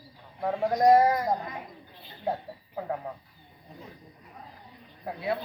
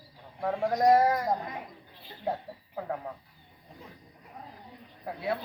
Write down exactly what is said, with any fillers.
மருமகளே கொண்டாம்மா